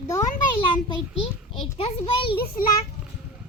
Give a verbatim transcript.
दोन बैलांपैकी एकच बैल दिसला.